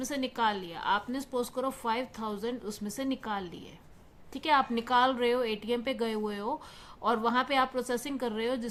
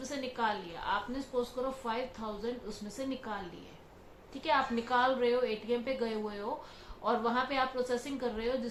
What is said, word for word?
से निकाल लिया आपने, सपोज करो फाइव थाउजेंड उसमें से निकाल लिए, ठीक है। आप निकाल रहे हो, एटीएम पे गए हुए हो और वहां पे आप प्रोसेसिंग कर रहे हो